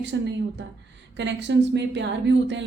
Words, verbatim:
Connection नहीं होता। Connections में प्यार भी होते हैं